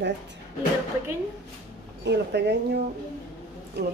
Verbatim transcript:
Este. ¿Y de los pequeños? Y los pequeños